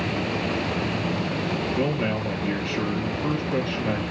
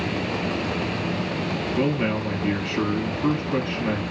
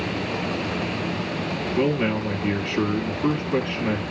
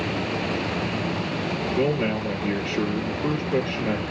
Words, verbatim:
Well now, my dear sir, the first question I